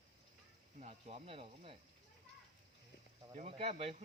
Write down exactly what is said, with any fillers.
หน้าจอมได้หรอก็ไม่เดี๋ยวมันแก้มไป